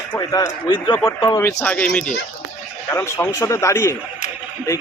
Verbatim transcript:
এটা উইথড্র করতে হবে অমিত শাহকে ইমিডিয়েট, কারণ সংসদে দাঁড়িয়ে এই